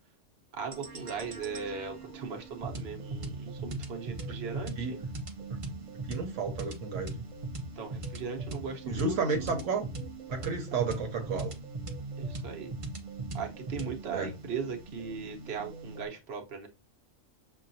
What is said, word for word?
Água com gás é o que eu tenho mais tomado mesmo. Não sou muito fã de refrigerante. Aqui, aqui não falta água com gás. Então, refrigerante eu não gosto muito. Justamente, sabe qual? A Cristal da Coca-Cola. Isso aí. Aqui tem muita é. empresa que tem água com gás própria, né?